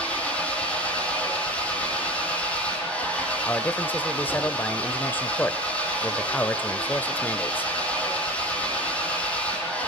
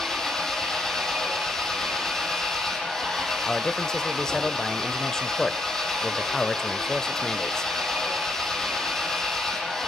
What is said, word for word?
Our differences will be settled by an international court with the power to enforce its mandates.